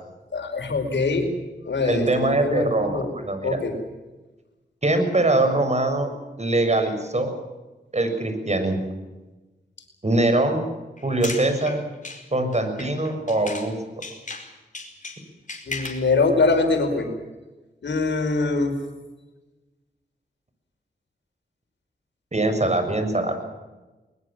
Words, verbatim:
Ok. El Eh, tema es de Roma. Bueno, ok. mira, ¿qué emperador romano legalizó el cristianismo? ¿Nerón, Julio César, Constantino o Augusto? Nerón claramente no fue. Mm, Piénsala, piénsala.